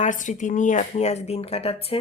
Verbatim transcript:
আর স্মৃতি নিয়ে আপনি আজ দিন কাটাচ্ছেন।